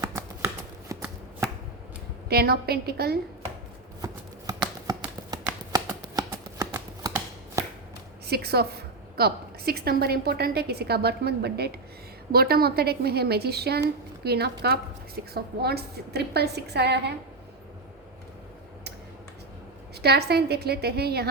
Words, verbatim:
Ten of pentacle, six of cup. Six number important है, किसी का birth month birth date. Bottom of the deck में है magician, queen of cup, six of wands, triple six आया है। Star sign देख लेते हैं यहाँ